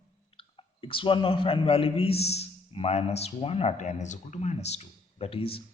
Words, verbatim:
x one of n value is minus one at n is equal to minus two. That is